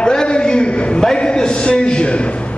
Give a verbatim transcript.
Whether you make a decision